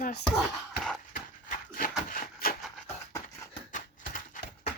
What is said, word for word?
Varsın.